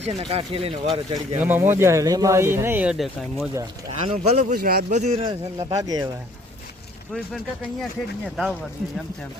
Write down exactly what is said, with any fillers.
છે કાઠી લઈને વાર ચડી જાય એમાં મોજા હે એમાં ઈ નહીં અડે કાઈ મોજા આનું ભલે પૂછ્યું આ બધું ભાગે હવે કોઈ પણ કાકા અહીંયા ઠેઠ અહીંયા ધાવવા દે એમ છે એમ